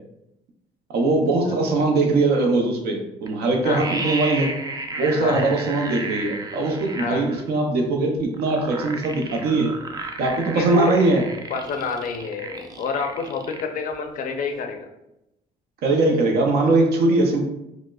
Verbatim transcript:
वो बहुत सारा सामान देख रही है रोज उस पे, तुम्हारे क्या हाथ में मोबाइल है, बहुत सारा हजारों सामान देख रही है। अब उसको तुम्हारी उसमें आप देखोगे तो इतना अट्रैक्शन सब दिखाती है कि आपको तो पसंद आ रही है, पसंद आ रही है और आपको शॉपिंग करने का मन करेगा ही करेगा करेगा ही करेगा। मान लो एक छुरी है,